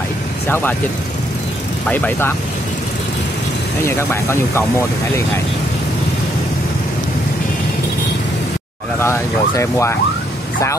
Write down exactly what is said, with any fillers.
sáu ba chín bảy bảy tám. Nếu như các bạn có nhu cầu mua thì hãy liên hệ. Người ta vừa xem qua sáu